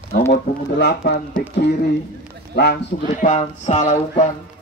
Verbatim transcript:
Nomor punggung delapan di kiri, langsung ke depan, salah umpan.